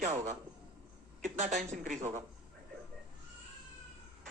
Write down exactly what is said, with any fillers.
क्या होगा, कितना टाइम्स इंक्रीज होगा?